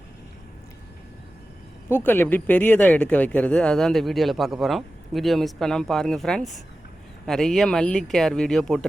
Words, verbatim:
பூக்கள் எப்படி பெரியதாக எடுக்க வைக்கிறது அதுதான் இந்த வீடியோவில் பார்க்க போகிறோம். வீடியோ மிஸ் பண்ணாமல் பாருங்கள் ஃப்ரெண்ட்ஸ். நிறைய மல்லிகை கேர் வீடியோ போட்டு